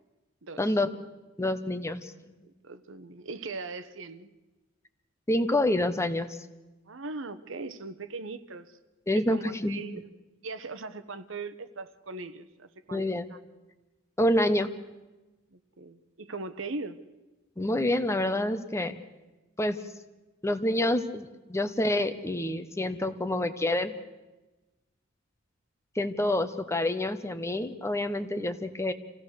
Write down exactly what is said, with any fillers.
Son Dos. dos, dos niños, Dos, dos niños. ¿Y qué edades tienen? cinco y dos años. Ah, ok, son pequeñitos. Sí, ¿Y son cómo pequeñitos. te, y hace, o sea, hace cuánto estás con ellos? ¿Hace Muy cuánto bien. están? Un año. Ok. ¿Y cómo te ha ido? Muy bien, la verdad es que, pues, los niños, yo sé y siento cómo me quieren, siento su cariño hacia mí. Obviamente, yo sé que